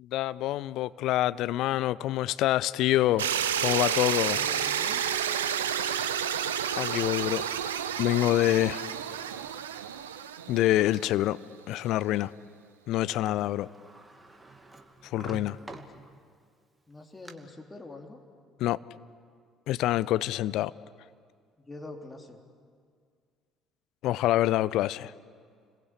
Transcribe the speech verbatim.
Da bombo, Clad, hermano, ¿cómo estás, tío? ¿Cómo va todo? Aquí voy, bro. Vengo de... de Elche, bro. Es una ruina. No he hecho nada, bro. Full ruina. ¿No has ido en el súper o algo? No. Estaba en el coche sentado. Yo he dado clase. Ojalá haber dado clase.